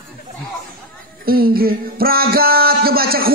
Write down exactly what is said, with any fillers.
Pragat ngebaca